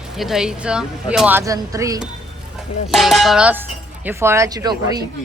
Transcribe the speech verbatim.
हे दहीचं, हे वाजंत्री, हे कळस, हे फळाची टोकरी.